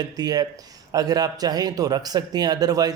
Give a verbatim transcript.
सकती है। अगर आप चाहें तो रख सकते हैं, अदरवाइज़